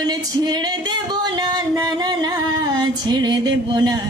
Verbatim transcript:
ছেড়ে দেব না, না না না ছেড়ে দেব না।